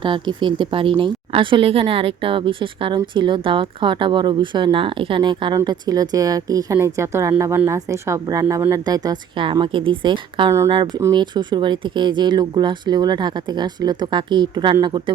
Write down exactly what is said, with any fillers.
আর কি ফেলতে পারি নাই। আসলে এখানে আরেকটা বিশেষ কারণ ছিল, দাওয়াত খাওয়াটা বড় বিষয় না, এখানে কারণটা ছিল যে আর কি এখানে যত রান্নাবান্না আছে সব রান্নাবান্নার দায়িত্ব আজকে আমাকে দিছে। কারণ ওনার মেয়ের শ্বশুর বাড়ি থেকে যে লোকগুলো আসলে ওগুলো ঢাকা থেকে আসছিল, তো কাকি একটু রান্না করতে